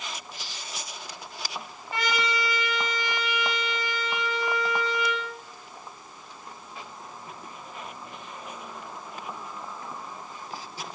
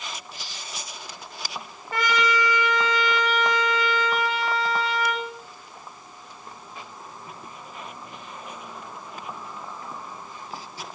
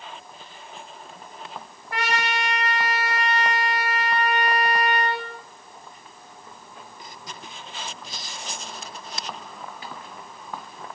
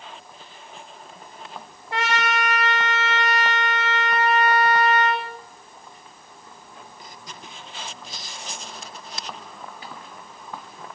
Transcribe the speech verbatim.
(no speech)